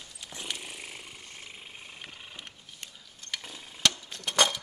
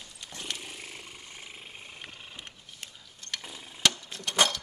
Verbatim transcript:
(no speech)